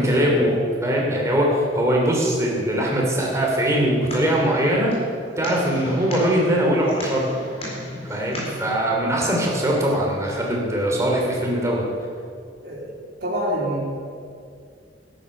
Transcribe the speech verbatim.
كلامه فاهم، يعني هو هو يبص ل- لاحمد السقا في عينه بطريقه معينه، تعرف ان هو الراجل ده انا اقول ابشره، فاهم. فمن احسن الشخصيات طبعا خالد صالح في الفيلم دوت. طبعا